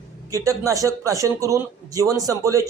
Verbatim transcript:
कीटकनाशक प्राशन करून जीवन संपवल्याची